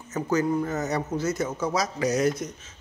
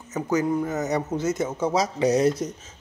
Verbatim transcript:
Em quên em không giới thiệu các bác để